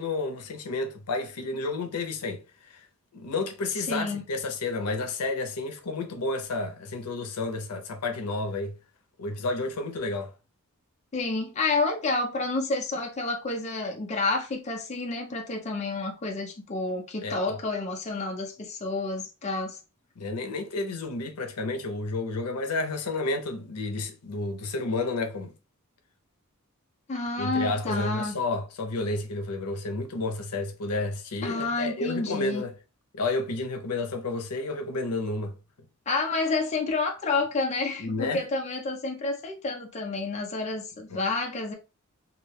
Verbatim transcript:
no, no sentimento, pai e filho. No jogo não teve isso aí. Não que precisasse Sim. ter essa cena, mas na série, assim, ficou muito bom essa, essa introdução dessa, dessa parte nova aí. O episódio de hoje foi muito legal. Sim. Ah, é legal, pra não ser só aquela coisa gráfica, assim, né? Pra ter também uma coisa, tipo, que É, toca o emocional das pessoas e tal. né, nem, nem teve zumbi praticamente, o jogo, o jogo é mais é relacionamento de, de- do, do ser humano, né? Com, entre Ah, aspas, né? Não é tá. só, só violência que eu falei pra você. É muito bom essa série, se puder assistir. Ah, É, eu recomendo, entendi. né? Olha, eu pedindo recomendação pra você e eu recomendando uma. Ah, mas é sempre uma troca, né? Porque Né? também eu tô sempre aceitando também, nas horas vagas